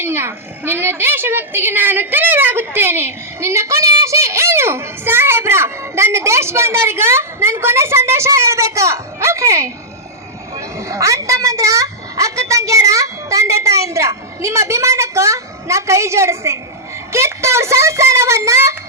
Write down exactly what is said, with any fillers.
ನಿನ್ನ ದೇಶಭಕ್ತಿಗೆ ನಾನು ತೆರವಾಗುತ್ತೇನೆ. ನಿನ್ನ ಕೊನೆ ಆಸೆ ಏನು? ಸಾಹೇಬ್ರ, ನನ್ನ ದೇಶ ಬಂದವರಿಗ ನನ್ನ ಕೊನೆ ಸಂದೇಶ ಹೇಳ್ಬೇಕು. ಓಕೆ. ಅಣ್ಣ ತಮ್ಮಂದ್ರ, ಅಕ್ಕ ತಂಗಿಯರ, ತಂದೆ ತಾಯಂದ್ರ, ನಿಮ್ಮ ಅಭಿಮಾನಕ್ಕ ನಾ ಕೈ ಜೋಡಿಸ್ತೇನೆ. ಕಿತ್ತೂರು ಸಂಸ್ಥಾನವನ್ನ